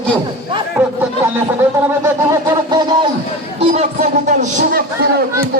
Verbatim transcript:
প্রস্তুত সামনে সামনে তার মধ্যে দুবছর পেয়ে যায় তিন এক সেকেন্ডের সুযোগ ছিল কিন্তু